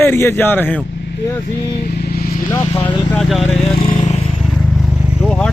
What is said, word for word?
ਏਰੀਏ ਜਾ ਰਹੇ ਹੋ? ਇਹ ਅਸੀਂ ਜ਼ਿਲ੍ਹਾ ਫਾਜ਼ਿਲਕਾ ਜਾ ਰਹੇ ਹਾਂ ਜੀ। ਦੋ ਹੜ੍ਹ